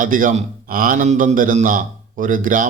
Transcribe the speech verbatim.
അധികം ആനന്ദം തരുന്ന ഒരു ഗ്രാമ